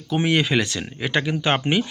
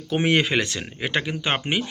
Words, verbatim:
কমিয়ে ফেলেছেন, এটা কিন্তু আপনি